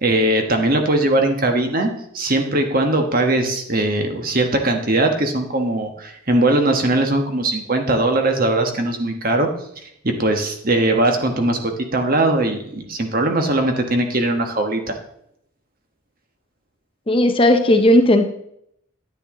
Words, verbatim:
Eh, también la puedes llevar en cabina siempre y cuando pagues eh, cierta cantidad, que son como, en vuelos nacionales son como cincuenta dólares, la verdad es que no es muy caro. Y pues eh, vas con tu mascotita a un lado y, y sin problema solamente tiene que ir en una jaulita. Y sabes que yo intenté